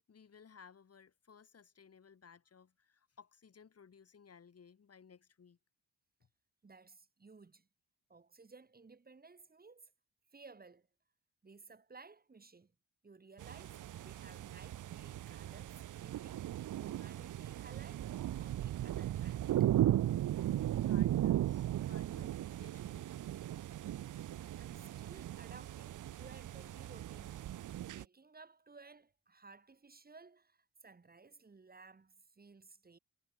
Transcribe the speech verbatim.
We will have our first sustainable batch of oxygen producing algae by next week. That's huge. Oxygen independence means fuel resupply machine. You realize we have life green gardens keeping humanity alive on the other planet. Gardens, gardens again. I'm still adapting to a daily routine. Waking up to an artificial sunrise lamp feels strange.